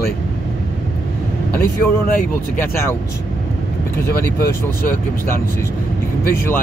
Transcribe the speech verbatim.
And if you're unable to get out because of any personal circumstances, you can visualize